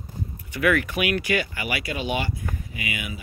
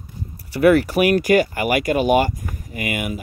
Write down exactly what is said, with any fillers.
it's a very clean kit. I like it a lot, and